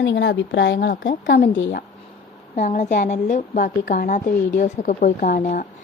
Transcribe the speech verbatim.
നിങ്ങളുടെ അഭിപ്രായങ്ങളൊക്കെ കമൻറ്റ് ചെയ്യാം. ഞങ്ങളുടെ ചാനലിൽ ബാക്കി കാണാത്ത വീഡിയോസൊക്കെ പോയി കാണുക.